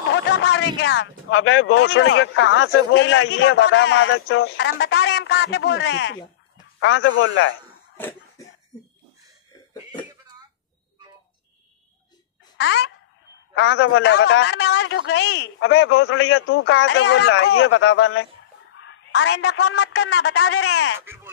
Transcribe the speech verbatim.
खोचा मारेंगे हम। अबे भोसड़ी के कहाँ से बोल रहा है ये बता माधव चो। हम बता रहे हैं हम कहाँ से बोल रहे हैं। कहाँ से बोल रहा है? कहाँ से बोल रहा है बता। में आवाज ढुक गई। अबे भोसड़ी के तू कहाँ से बोल रहा है ये बता। अरे इंदा फोन मत करना, बता दे रहे हैं।